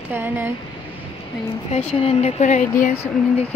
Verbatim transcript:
channel. Fashion and decor ideas.